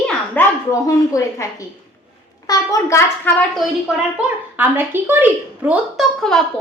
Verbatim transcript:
আমরা গ্রহণ করে থাকি। তারপর গাছ খাবার তৈরি করার পর আমরা কি করি? প্রত্যক্ষ বা